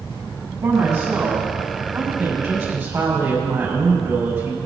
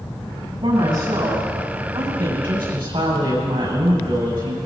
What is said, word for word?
For myself, I think just the solidity of my own ability